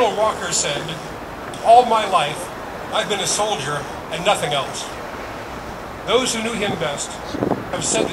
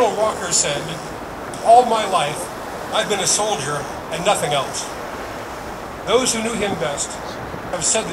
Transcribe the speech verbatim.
Walker said, all my life I've been a soldier and nothing else. Those who knew him best have said that